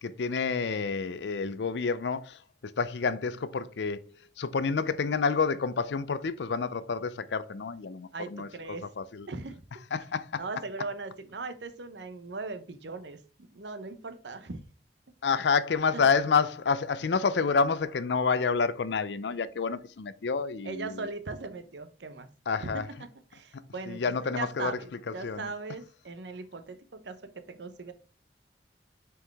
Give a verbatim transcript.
que tiene el gobierno está gigantesco porque suponiendo que tengan algo de compasión por ti, pues van a tratar de sacarte, ¿no? Y a lo mejor Ay, no es crees? cosa fácil. No, seguro van a decir, no, esta es una en nueve billones. No, no importa. Ajá, ¿qué más da? Es más, así nos aseguramos de que no vaya a hablar con nadie, ¿no? Ya que bueno que se metió y... Ella solita se metió, ¿qué más? Ajá. Bueno, sí, ya no tenemos ya que sabes, dar explicación. Ya sabes, en el hipotético caso que te consiga